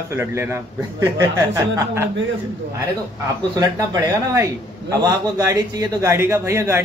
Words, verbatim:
सुलट लेना। अरे तो आपको सुलटना पड़ेगा ना भाई। अब आपको गाड़ी चाहिए तो गाड़ी का भैया गाड़ी